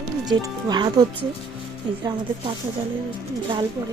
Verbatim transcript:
জেঠু ভাত হচ্ছে, এই যে আমাদের কাঁচা জালের জাল পড়ে